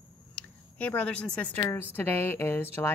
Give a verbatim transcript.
Hey brothers and sisters, today is July